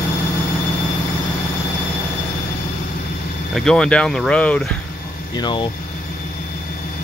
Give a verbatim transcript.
Now going down the road, you know,